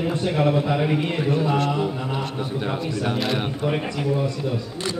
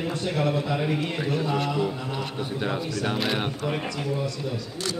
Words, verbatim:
Trošku si teraz pridáme a